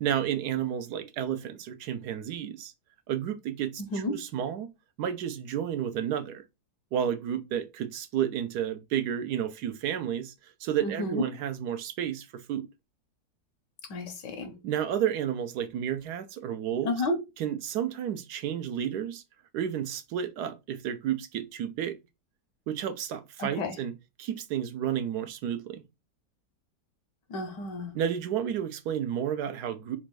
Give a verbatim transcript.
Now, in animals like elephants or chimpanzees, a group that gets too Hmm. small might just join with another, while a group that could split into bigger, you know, few families so that everyone Hmm. has more space for food. I see. Now, other animals like meerkats or wolves Uh-huh. can sometimes change leaders or even split up if their groups get too big, which helps stop fights Okay. and keeps things running more smoothly. Uh-huh. Now, did you want me to explain more about how group